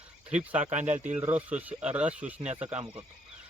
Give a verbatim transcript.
Thrips हा कांद्यातील रस शोष रस शोषण्याचं काम करतो.